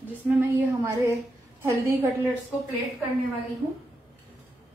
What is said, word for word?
जिसमें मैं ये हमारे हेल्दी कटलेट्स को प्लेट करने वाली हूँ।